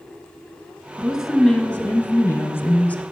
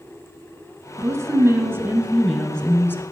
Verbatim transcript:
Both the males and females in these